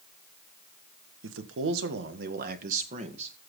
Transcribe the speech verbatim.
If the poles are long, they will act as springs.